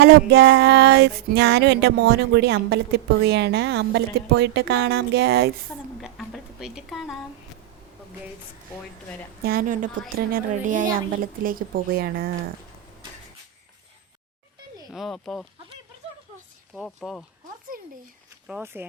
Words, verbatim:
Hello guys, ഞാനും എൻ്റെ മോനും കൂടി അമ്പലത്തിൽ പോവുകയാണ്. അമ്പലത്തിൽ പോയിട്ട് കാണാം ഗായ്സ്. അമ്പലത്തിൽ പോയിട്ട് കാണാം. പോയിട്ട് വരാം. ഞാനും എൻ്റെ പുത്രനും റെഡിയായി അമ്പലത്തിലേക്ക് പോവുകയാണ്. ഓ പോ പോ പോ ക്രോസ്